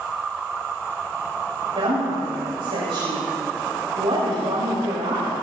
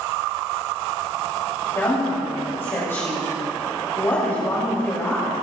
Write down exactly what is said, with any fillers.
Don't, said she. What is wrong with your eye?